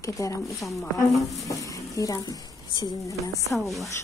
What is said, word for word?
Gedərəm uzanmağa. Deyirəm, sizinlə mən sağollaşım.